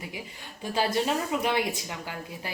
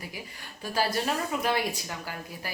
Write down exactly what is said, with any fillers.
থেকে, তো তার জন্য আমরা প্রোগ্রামে গেছিলাম কালকে। তাই